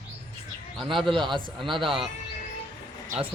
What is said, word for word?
అనాథల అనాథ